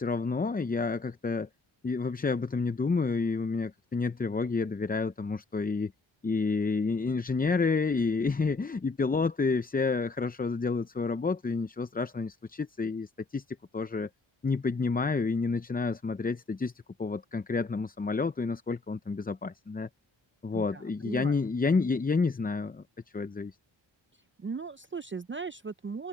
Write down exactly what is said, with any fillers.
всё равно я как-то и вообще об этом не думаю, и у меня как-то нет тревоги. Я доверяю тому, что и и инженеры, и и пилоты все хорошо сделают свою работу, и ничего страшного не случится. И статистику тоже не поднимаю и не начинаю смотреть статистику по вот конкретному самолету и насколько он там безопасен, да. Вот. Да, Я не понимаю. я не я не знаю, от чего это зависит. Ну, слушай, знаешь, вот мо